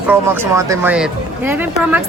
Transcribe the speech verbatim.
Pro Max mga timahit. eleven Pro Max